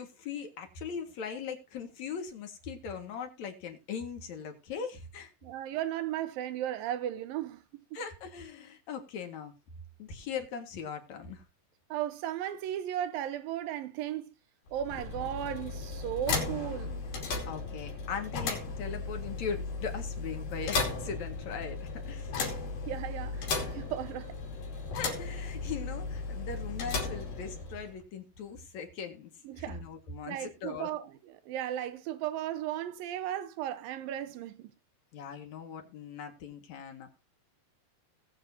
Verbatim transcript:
You feel actually you fly like confused mosquito, not like an angel, okay? Uh, you're not my friend, you're evil, you know. Okay, now here comes your turn. Oh, someone sees your teleport and thinks, oh my god, he's so cool. Okay, until I teleport into your dustbin by accident, right? Yeah, yeah, you're right. You know, the romance will destroy within two seconds. Yeah, No romance like at all. super, yeah, like superpowers won't save us for embarrassment. Yeah, you know what? Nothing can.